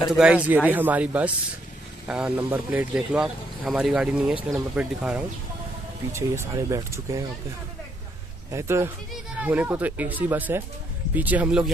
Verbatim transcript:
तो गाइस ये रही हमारी बस, नंबर प्लेट देख लो आप, हमारी गाड़ी नहीं है इसलिए नंबर प्लेट दिखा रहा हूँ। पीछे ये सारे बैठ चुके हैं यहाँ पे, है तो होने को तो एसी बस है। पीछे हम लोग